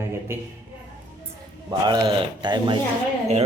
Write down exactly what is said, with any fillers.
ಆಗೈತಿ ಭಾಳ ಟೈಮ್ ಆಯ್ತು.